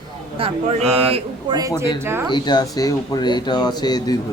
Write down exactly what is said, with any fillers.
তারপরে উপরে যেটা এইটা আছে, উপরে এটাও আছে দুই ভরি।